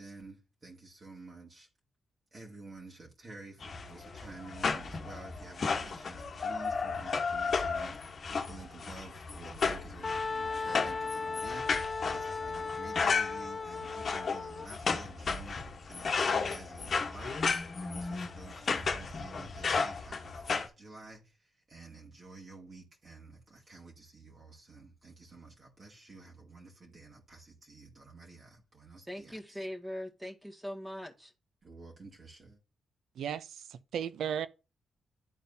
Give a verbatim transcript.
And thank you so much, everyone. Chef Terry, for also chiming in as well. If you have any questions, please don't hesitate to message me. The link above. We have thank you so much. July, and enjoy your week, and I can't wait to see you all soon. Thank you so much. God bless you. Have a wonderful day, and I'll pass it to you, Dora Maria. Buenos Thank dias. you, Favor. Thank you so much. You're welcome, Trisha. Yes, Favor.